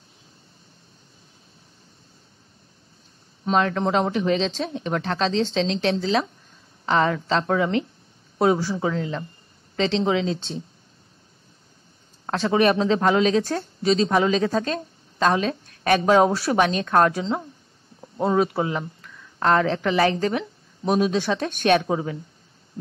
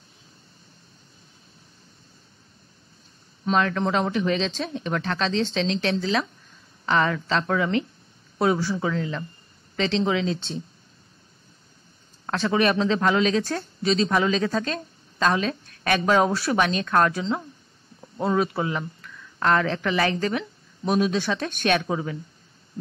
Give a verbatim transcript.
আমার এটা মোটামুটি হয়ে গেছে। এবার ঢাকা দিয়ে স্ট্যান্ডিং টাইম দিলাম আর তারপর আমি পরিবেশন করে নিলাম, প্লেটিং করে নিচ্ছি। আশা করি আপনাদের ভালো লেগেছে। যদি ভালো লেগে থাকে তাহলে একবার অবশ্যই বানিয়ে খাওয়ার জন্য অনুরোধ করলাম। আর একটা লাইক দেবেন, বন্ধুদের সাথে শেয়ার করবেন।